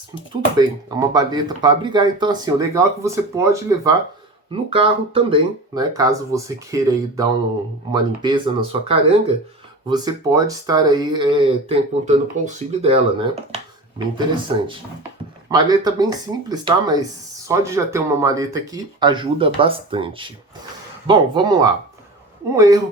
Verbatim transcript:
tudo bem, é uma baleta para abrigar. Então assim, o legal é que você pode levar no carro também, né? Caso você queira aí dar um, uma limpeza na sua caranga, você pode estar aí é, tem, contando com o auxílio dela, né? Bem interessante. Maleta bem simples, tá? Mas só de já ter uma maleta aqui ajuda bastante. Bom, vamos lá. Um erro